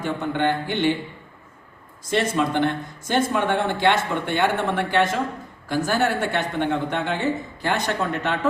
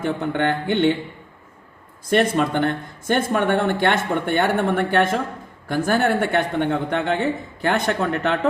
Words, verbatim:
ಮಾಡ್ತೀವಪ್ಪ ಅಂದರೆ ಇಲ್ಲಿ ಸೇಲ್ಸ್ ಮಾಡ್ತಾನೆ. ಸೇಲ್ಸ್ ಮಾಡಿದಾಗ ಅವನು ಕ್ಯಾಶ್ ಬರುತ್ತೆ. ಯಾರಿಂದ ಬಂದಂಗೆ ಕ್ಯಾಶು? ಕನ್ಸೈನರಿಂದ ಕ್ಯಾಶ್ ಬಂದಂಗೆ ಆಗುತ್ತೆ. ಹಾಗಾಗಿ ಕ್ಯಾಶ್ ಅಕೌಂಟ್ ಡೇಟಾ ಟು